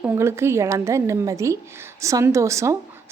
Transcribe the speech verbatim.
உங்களுக்கு இழந்த நிம்மதி, சந்தோஷம்,